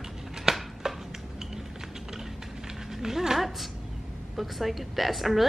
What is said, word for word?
And that looks like this. I'm really